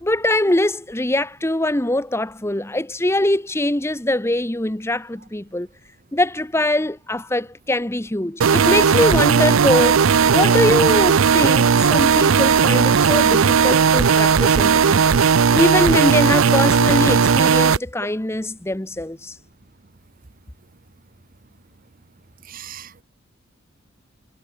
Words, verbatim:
but I'm less reactive and more thoughtful. It really changes the way you interact with people. That ripple effect can be huge. It makes me wonder though, what do you think some people find it so difficult to practice empathy, even when they have personally experienced kindness themselves?